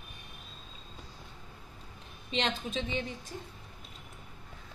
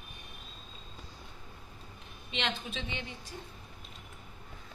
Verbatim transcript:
পেঁয়াজ কুচো দিয়ে দিচ্ছি।